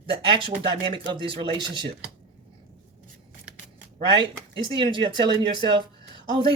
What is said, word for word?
the actual dynamic of this relationship. Right? It's the energy of telling yourself, oh, they